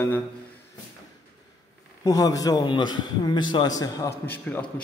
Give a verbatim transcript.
muhafizə olunur. Ümumi sahəsi altmış bir altmış